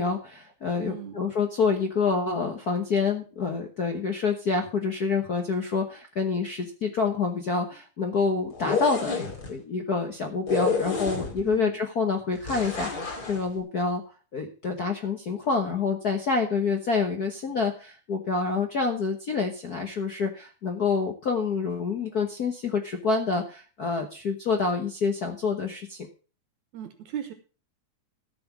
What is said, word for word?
要呃，有比嗯。如说做一个房间，呃，的一个设计啊，或者是任何就是说跟你实际状况比较能够达到的一个小目标。然后一个月之后呢，回看一下这个目标，呃，的达成情况，然后在下一个月再有一个新的目标，然后这样子积累起来，是不是能够更容易、更清晰和直观地，呃，去做到一些想做的事情？嗯，确实。